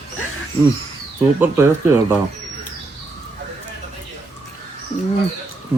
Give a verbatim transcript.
Super taste കേട്ടോ.